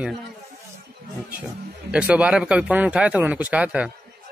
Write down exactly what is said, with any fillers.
अच्छा, एक सौ बारह पे कभी फोन उठाया था उन्होंने, कुछ कहा था?